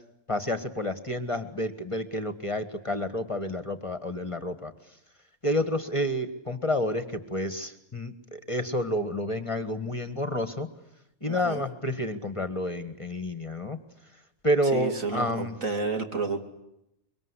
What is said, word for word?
pasearse por las tiendas, ver, qué- ver qué es lo que hay, tocar la ropa, ver la ropa, oler la ropa. Y hay otros eh, compradores que pues mm, eso lo, lo ven algo muy engorroso y nada Ujú. más prefieren comprarlo en, en línea, ¿no? Sí, Pero solo am, obtener el producto.